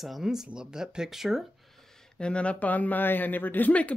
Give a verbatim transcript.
Sons, love that picture. And then up on my, I never did make a